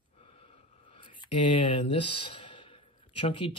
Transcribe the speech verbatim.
And this chunky